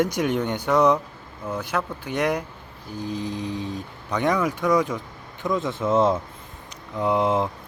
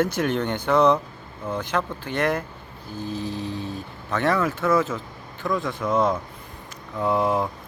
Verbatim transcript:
렌치를 이용해서 어, 샤프트에 이 방향을 틀어줘, 틀어줘서 어,